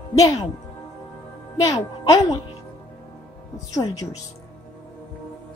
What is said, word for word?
Now! Now! I don't want strangers.